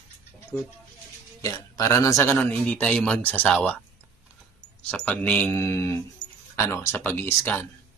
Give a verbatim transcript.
Yan. Para nang sa ganun, hindi tayo magsasawa sa pagning, ano, sa pag-i-scan.